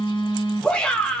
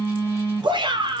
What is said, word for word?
Booyah!